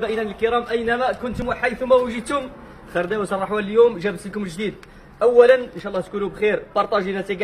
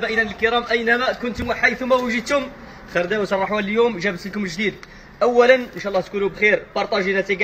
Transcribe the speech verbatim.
متابعينا الكرام اينما كنتم وحيثما وجدتم، خرداوي صراحه اليوم جابت لكم جديد. اولا ان شاء الله تكونوا بخير، بارطاجينا